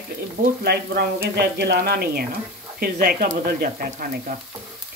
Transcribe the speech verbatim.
बहुत light brown हो गया, जलाना नहीं है ना, फिर जायका बदल जाता है खाने का।